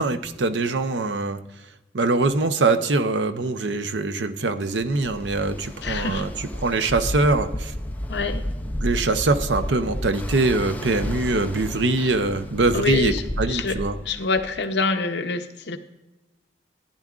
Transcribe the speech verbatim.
Et puis tu as des gens, heu, malheureusement ça attire, heu, bon j'ai je vais je vais me faire des ennemis, hein, mais heu, tu prends, heu, tu prends les chasseurs. Ouais. Les chasseurs, c'est un peu mentalité, heu, PMU, heu, buverie, heu, beuverie Oui, et je compagnie, je tu vois? je vois très bien le le style.